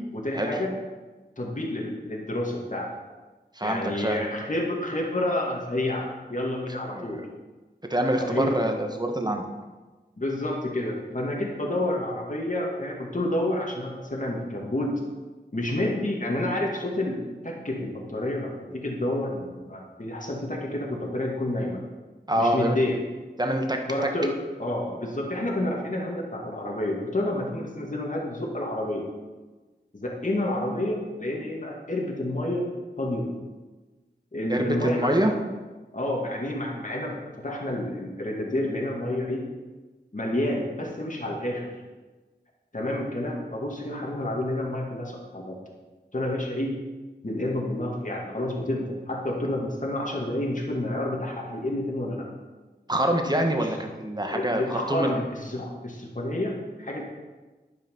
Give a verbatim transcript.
حلو. وتتقدم تطبيق لل للدراسة بتاعتك، فهمتك، يعني فاهم. خب خبرة سريعة، يالّا بينا على طول، بتعمل فاهم اختبار قصدي؟ للخبرات اللي عندك. بالضبط كده، فأنا جيت بادوّر عربية فاهم، قُلت له دوّر عشان أنا كنت سامع إن الكبوت مش مدّي، يعني أنا عارف صوت ال تَكّة البطارية لمّا تيجي تدوّر لمّا بيحصل في تَكّة كده في البطارية تكون نايمة، مش اه فهمت. مدّية. تعمل تك فرُحت ل تك. آه، بالضبط، إحنا كنا رايحين الهاندا بتاعة العربية، قُلت له: "طب ما تيجي بس ننزله الهاندا زُق العربية." زقّينا العربية لقينا إيه بقى، قِربة المَيّة فاضية، ال قربة المَيّة كانت المية. آه، يعني مع معانا فتحنا ال الريداتير لقينا المَيّة إيه، مليانة بس مش على الآخر، تمام الكلام؟ بابُص كده حوالين العربية لقينا المَيّة كلّها ساقطة على الأرض، قُلت له: "يا باشا إيه، دي القِربة كلّها ف يعني خلاص بتفضى." حتى قُلت له: "نستنى عشر دقايق نشوف المعيار بتاعها هيقل تاني والّا لأ." اتخرمت يعني ولا الس كانت الحاجة ا خرطوم اتخرمت، ال... السخ السخونية حاجة